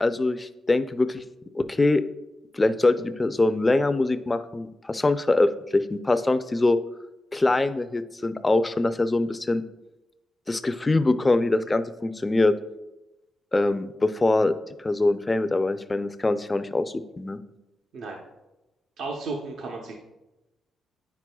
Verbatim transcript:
Also, ich denke wirklich: „Okay, vielleicht sollte die Person länger Musik machen, paar Songs veröffentlichen, paar Songs, die so kleine Hits sind auch schon, dass er so 'n bisschen das Gefühl bekommt, wie das Ganze funktioniert, ähm, bevor die Person Fame wird.“ Aber ich meine, das kann man sich auch nicht aussuchen, ne? Nein. Aussuchen kann man sich